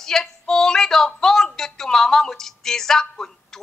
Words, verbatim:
Si fome dans ventre de ton maman, moi tu déjà contre toi.